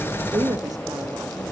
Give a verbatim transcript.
Ooh.